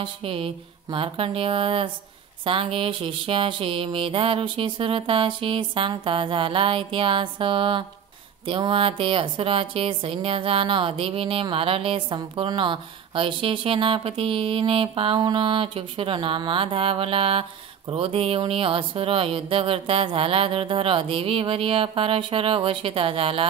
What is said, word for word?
मार्कंडेय सांगे शिष्याशी, मेधा ऋषी सुरताशी सांगता झाला इतिहास। तेव्हा ते असुराचे सैन्य जाण देवीने मारले संपूर्ण, ऐशे सेनापतीने पाहून चक्षुर नामा धावला। क्रोधे येऊनी असुर युद्ध करता झाला दुर्धर, देवीवरी अपार शर वशिता झाला